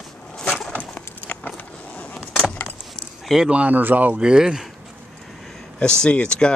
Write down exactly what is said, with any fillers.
Headliner's all good. Let's see, it's got